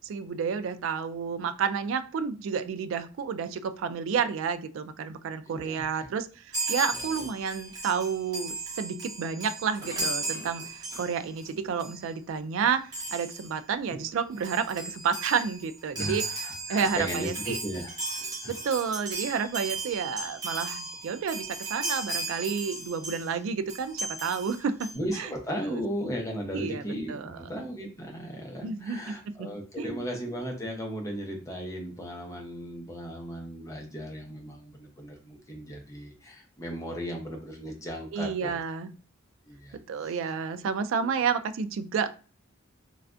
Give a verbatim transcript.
Segi budaya udah tahu, makanannya pun juga di lidahku udah cukup familiar ya gitu, makanan-makanan Iya. Korea. Terus ya aku lumayan tahu sedikit banyaklah gitu tentang Korea ini. Jadi kalau misal ditanya ada kesempatan, ya justru aku berharap ada kesempatan gitu. Jadi, Ah, eh, pengennya harapannya sih begitu ya? betul, jadi harapannya tuh ya malah ya udah bisa ke sana barangkali dua bulan lagi gitu kan, siapa tahu. Wih, siapa Gitu sih. tahu, ya kan ada Iya rezeki, mana betul. tahu kita, ya kan. Oke deh, makasih banget ya kamu udah nyeritain pengalaman-pengalaman belajar yang memang bener-bener mungkin jadi memori yang bener-bener ngejangkar Iya, deh. Iya. betul ya, sama-sama ya, makasih juga.